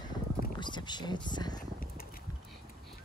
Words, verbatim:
Пусть общается.